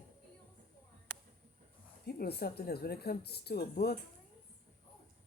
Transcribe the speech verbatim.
People are something else. When it comes to a book,